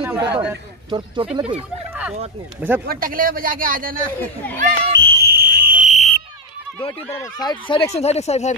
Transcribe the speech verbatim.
चोट चोट लग गई? चोट नहीं, वो टकले में बजा के आ जाना। दो टी बराबर, side side action, side side side